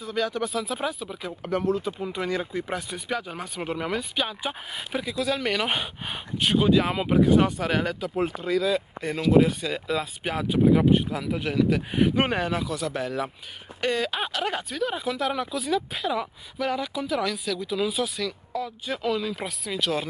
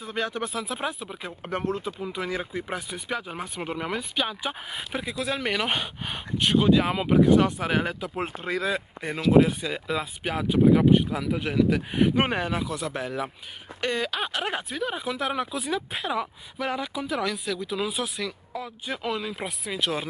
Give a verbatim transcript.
svegliati abbastanza presto perché abbiamo voluto appunto venire qui presto in spiaggia, al massimo dormiamo in spiaggia, perché così almeno ci godiamo, perché sennò stare a letto a poltrire e non godersi la spiaggia perché dopo c'è tanta gente non è una cosa bella. E, ah ragazzi, vi devo raccontare una cosina, però ve la racconterò in seguito, non so se oggi o nei prossimi giorni.